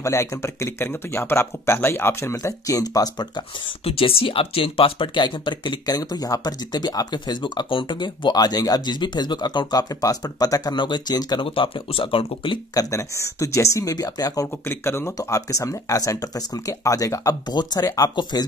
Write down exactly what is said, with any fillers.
वाले आइकन पर क्लिक करेंगे तो यहाँ पर आपको पहला ही ऑप्शन मिलता है चेंज पासवर्ड का। तो जैसे ही आप चेंज पासवर्ड के आइकन पर क्लिक करेंगे तो यहाँ पर जितने भी आपके फेसबुक अकाउंट होंगे वो आ जाएंगे। अब जिस भी फेसबुक अकाउंट का आपने पासवर्ड पता करना होगा, चेंज करना होगा, तो आपने उस अकाउंट को क्लिक कर देना है। तो जैसे ही मैं भी अपने अकाउंट को क्लिक करूंगा तो आपके सामने ऐसा इंटरफेस खुल के आ जाएगा। अब बहुत सारे आपको फेसबुक